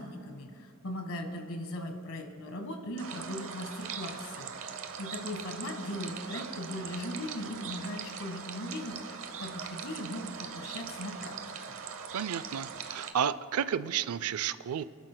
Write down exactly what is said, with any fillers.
сотрудниками, помогают организовать проектную работу или проводят мастер-классы. И такой формат делает проекты более живыми и помогает школьникам увидеть, как их идеи могут воплощаться на практике. Понятно. А как обычно вообще школу